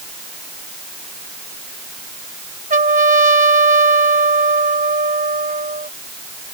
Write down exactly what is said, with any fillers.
(no speech)